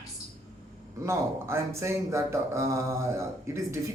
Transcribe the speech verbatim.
No, I am saying that uh, it is difficult.